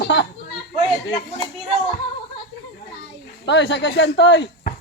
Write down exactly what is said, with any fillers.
Boy, tiyak mo na piro. Toy, sagad yan, Toy.